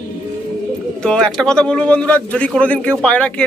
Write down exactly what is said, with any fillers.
তো একটা কথা বলবো বন্ধুরা, যদি কোনোদিন কেউ পায়রা